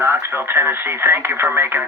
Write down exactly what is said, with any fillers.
Knoxville, Tennessee. Thank you for making